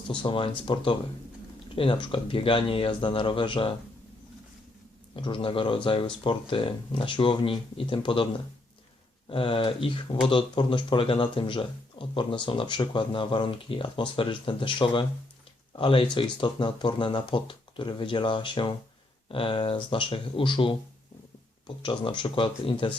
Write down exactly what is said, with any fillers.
zastosowań sportowych, czyli na przykład bieganie, jazda na rowerze, różnego rodzaju sporty na siłowni i tym podobne. Ich wodoodporność polega na tym, że odporne są na przykład na warunki atmosferyczne deszczowe, ale i co istotne, odporne na pot, który wydziela się z naszych uszu podczas na przykład intensywnego